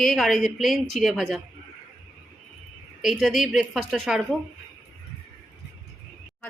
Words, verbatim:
Cake আর এই যে plane চিড়ে ভাজা, এইটা দিয়ে ব্রেকফাস্টটা সারবো।